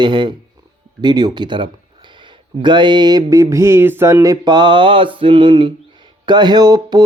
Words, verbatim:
हैं वीडियो की तरफ। गए विभीषण पास मुनि कहो